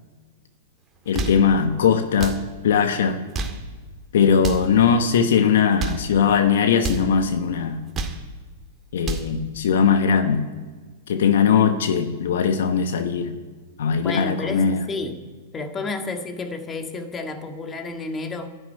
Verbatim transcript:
el tema costa, playa, pero no sé si en una ciudad balnearia, sino más en una eh, ciudad más grande, que tenga noche, lugares a donde salir, a bailar, Bueno, a pero eso comer. sí. Pero después me vas a decir que preferís irte a la popular en enero.